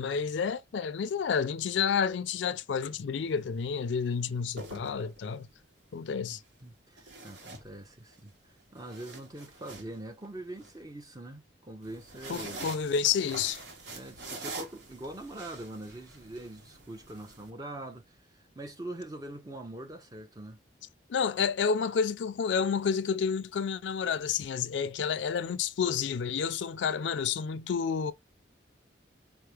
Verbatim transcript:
Mas é, é, mas é, a gente já, a gente já, tipo, a gente briga também, às vezes a gente não se fala e tal. Acontece. Acontece, sim. Ah, às vezes não tem o que fazer, né? A convivência é isso, né? Convivência é... Convivência é isso. É, igual namorada, mano. A gente, a gente discute com a nossa namorada, mas tudo resolvendo com amor dá certo, né? Não, é, é uma coisa que eu, é uma coisa que eu tenho muito com a minha namorada, assim, é que ela, ela é muito explosiva, e eu sou um cara, mano, eu sou muito